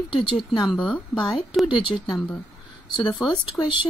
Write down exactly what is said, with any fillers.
digit number by two digit number. So the first question